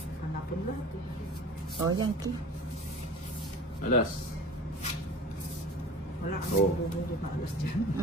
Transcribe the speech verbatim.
Hanapin natin. O, oh, yan, Ki. Alas. Wala kang oh. Bubungkot na alas dyan.